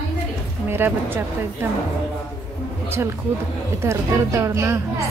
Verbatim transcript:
मेरा बच्चा तो एकदम उछल कूद इधर उधर दौड़ना